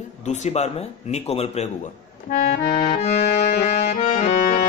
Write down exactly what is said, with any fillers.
दूसरी बार में नी कोमल प्रयोग होगा।